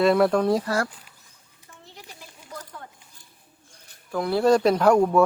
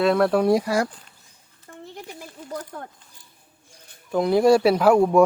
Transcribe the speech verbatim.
เดินมาตรงนี้ครับตรงนี้ก็จะเป็นอุโบสถตรงนี้ก็จะเป็นพระอุโบ